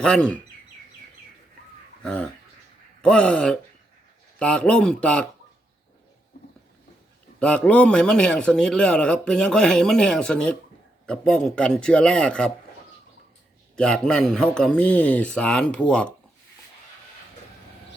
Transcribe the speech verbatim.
พันอ่าเพราะตากลมตากตากลมให้มันแห้งสนิทแล้วนะครับเป็นยังค่อยให้มันแห้งสนิทก็ป้องกันเชื้อราครับจากนั้นเฮาก็มีสารพวก